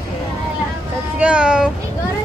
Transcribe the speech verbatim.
Let's go.